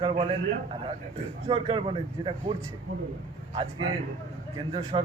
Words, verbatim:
সরকার বলেন সরকার বলেন যেটা করছে আজকে কেন্দ্র সরকার